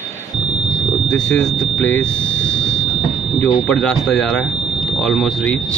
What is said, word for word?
So this is the place जो ऊपर रास्ता जा रहा है, ऑलमोस्ट रीच।